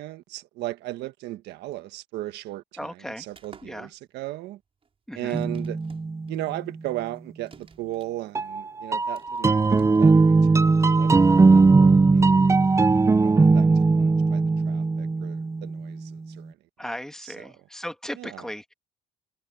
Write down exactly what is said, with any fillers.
experience. Like, I lived in Dallas for a short time Okay. several Yeah. years ago, Mhm. and, you know, I would go out and get in the pool, and, you know, that didn't really bother me too much, but I don't remember being, you know, affected much by the traffic or the noises or anything. I see. So, So yeah. typically